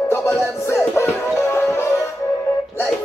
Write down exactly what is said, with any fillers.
Double M C.